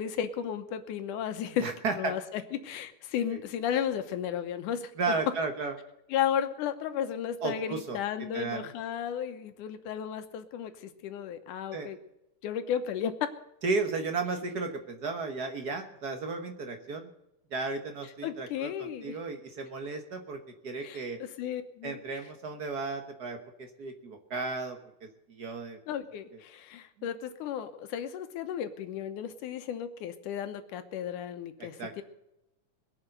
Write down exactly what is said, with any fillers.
Dice como un pepino, así de que lo hace sin sin ánimos de ofender, obvio, ¿no? O sea, Claro, como claro, claro. y ahora la otra persona está Obtuso, gritando, literal. enojado, y tú literal nomás estás como existiendo de: "Ah, Sí. okey, yo no quiero pelear". Sí, o sea, yo nada más dije lo que pensaba, y ya y ya, o sea, esa fue mi interacción. Ya ahorita no estoy interactuando contigo, Okey. y y se molesta porque quiere que Sí. entremos a un debate para ver por qué estoy equivocado, porque es y yo de: "Pues, es Okey. que" O sea, tú es como o sea, yo solo estoy dando mi opinión, yo no estoy diciendo que estoy dando cátedra, ni que así tie Exacto.